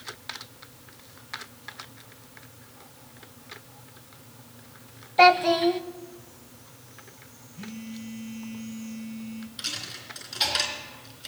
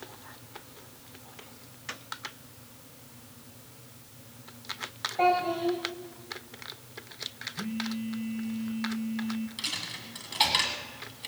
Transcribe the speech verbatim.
Betty.